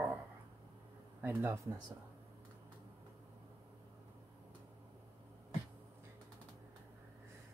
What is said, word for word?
I love NASA.